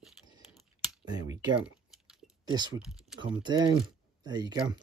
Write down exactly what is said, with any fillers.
There we go. This would come down. There you go.